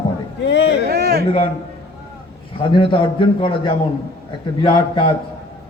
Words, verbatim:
বন্ধুগণ, স্বাধীনতা অর্জন করা যেমন একটা বিরাট কাজ,